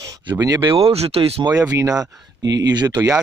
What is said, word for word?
Żeby nie było, że to jest moja wina i, i że to ja